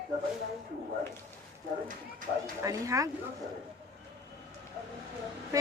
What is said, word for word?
आणि हा